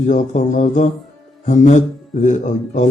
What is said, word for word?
yapanlardan Hümmet ve